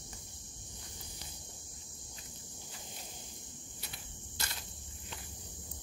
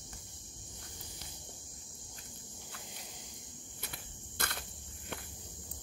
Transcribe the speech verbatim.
(no speech)